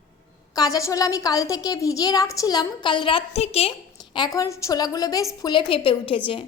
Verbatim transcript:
কাঁচা ছোলা আমি কাল থেকে ভিজিয়ে রাখছিলাম, কাল রাত থেকে। এখন ছোলাগুলো বেশ ফুলে ফেপে উঠেছে।